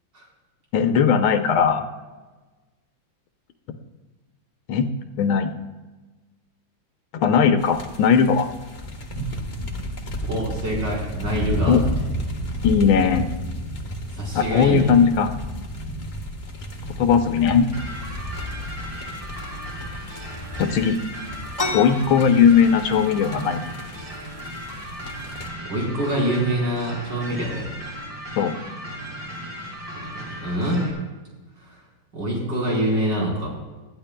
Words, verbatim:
え、るがないから、え、るない。あ、ナイルか。ナイル川。お、正解。ナイル川。いいね。あ、こういう感じか。言葉遊びね。じゃあ次。甥っ子が有名な調味料がない。甥っ子が有名な調味料。そう。うん。甥っ子が有名なのか。